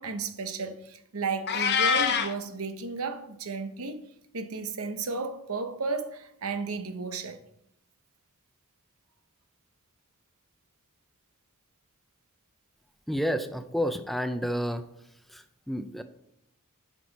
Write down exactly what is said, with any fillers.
and special, like the world was waking up gently with a sense of purpose and the devotion. Yes, of course. And uh,